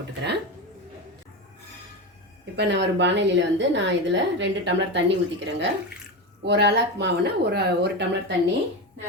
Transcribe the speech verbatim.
போட்டுக்கிறேன். இப்போ நான் ஒரு பானையில் வந்து நான் இதில் ரெண்டு டம்ளர் தண்ணி ஊற்றிக்கிறேங்க. ஒரு அலாக் மாவுனா ஒரு ஒரு டம்ளர் தண்ணி.